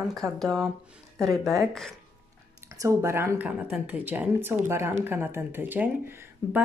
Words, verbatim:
do rybek. Co u baranka na ten tydzień, co u baranka na ten tydzień.